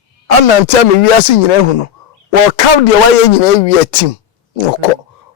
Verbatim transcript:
Ananta me wiase nyina hu no wo kaw de waye nyina wi atim noko